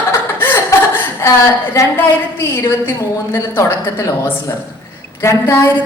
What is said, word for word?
രണ്ടായിരത്തി ഇരുപത്തി മൂന്നില് തുടക്കത്തിൽ ഓസ്ലർ, രണ്ടായിരത്തി